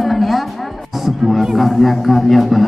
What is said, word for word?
ya. Sebuah karya-karya